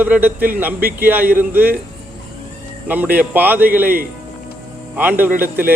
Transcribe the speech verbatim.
ஆண்டவரிடத்தில் நம்பிக்கையாய் இருந்து நம்முடைய பாதைகளை ஆண்டவரிடத்திலே